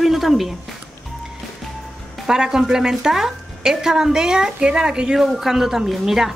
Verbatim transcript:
vino también. Para complementar esta bandeja, que era la que yo iba buscando también, mirad.